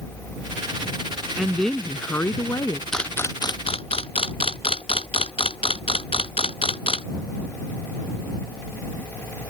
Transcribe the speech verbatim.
And then he hurried away.